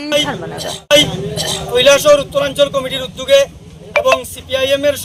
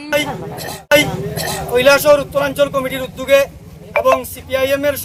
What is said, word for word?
কৈলাসহর উত্তরাঞ্চল কমিটির উদ্যোগে এবং সিপিআইএম এর